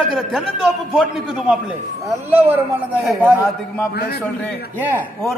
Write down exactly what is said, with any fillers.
தென்னந்தோப்பு போட்டு நிக்குது மாப்பிள்ளை. நல்ல வருமானம் தான். சொல்றேன். ஏன்